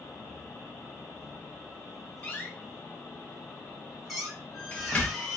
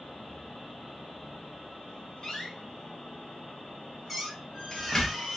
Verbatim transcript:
(no speech)